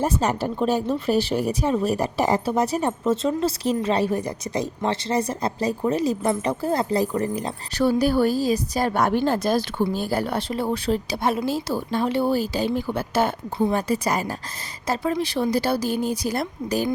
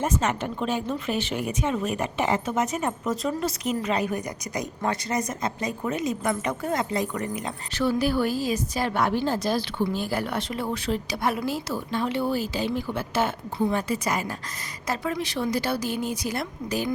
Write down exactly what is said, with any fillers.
স্নান টান করে একদম ফ্রেশ হয়ে গেছি। আর ওয়েদারটা এত বাজে না, প্রচণ্ড স্কিন ড্রাই হয়ে যাচ্ছে, তাই ময়শ্চারাইজার অ্যাপ্লাই করে লিপ বামটাকেও অ্যাপ্লাই করে নিলাম। সন্ধে হয়েই এসছে আর বাবি না জাস্ট ঘুমিয়ে গেল। আসলে ওর শরীরটা ভালো নেই তো, নাহলে ও এই টাইমে খুব একটা ঘুমাতে চায় না। তারপর আমি সন্ধেটাও দিয়ে নিয়েছিলাম। দেন